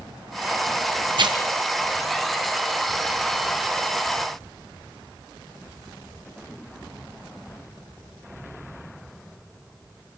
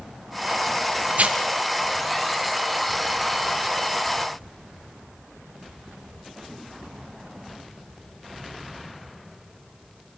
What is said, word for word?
(no speech)